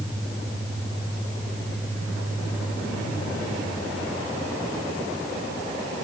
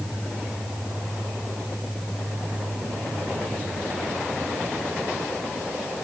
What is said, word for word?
(no speech)